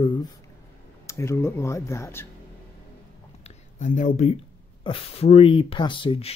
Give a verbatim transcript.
move, it'll look like that, and there'll be a free passage